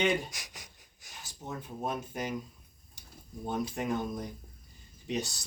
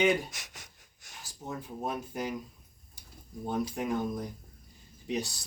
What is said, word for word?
kid, I was born for one thing, one thing only, to be a